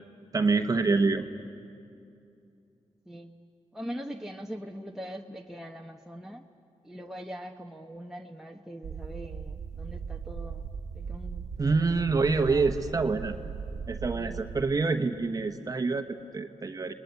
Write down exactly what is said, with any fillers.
también escogería el lío. Sí. O a menos de que, no sé, por ejemplo, te vayas de que al Amazonas y luego haya como un animal que se sabe dónde está todo, de que un Mm, oye, oye, ecosistema esa o está buena. Está buena, estás perdido y, y necesitas ayuda, te, te- te ayudaría.